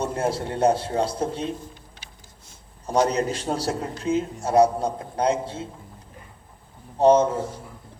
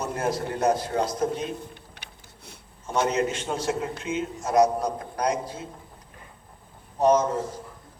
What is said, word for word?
सलीला श्रीवास्तव जी, हमारी additional secretary Aradhana Patnaik ji और